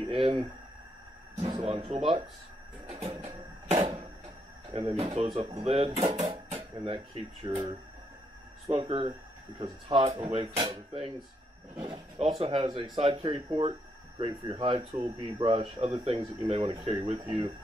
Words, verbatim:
in Salon toolbox, and then you close up the lid, and that keeps your smoker, because it's hot, away from other things. It also has a side carry port, great for your hive tool, bee brush, other things that you may want to carry with you.